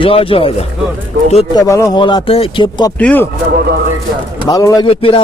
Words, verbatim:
Joy joyda. to'rtta balon holati kelib qopti-yu. Balonlarga o'tib beramiz.